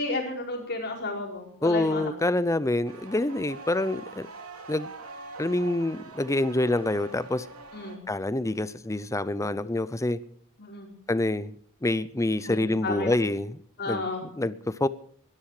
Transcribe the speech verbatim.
Eh, nanonood kayo ng asawa mo? Wala yung Oo, anak mo? akala namin ganun, eh, parang, ah, nag alam mo yung nag-e-enjoy lang kayo tapos Hmm. akala niyo 'di ka di sasama yung mga anak niyo kasi Mm. ano, eh, may may May sariling kasama buhay, yung eh, nag oo. nagfo-fo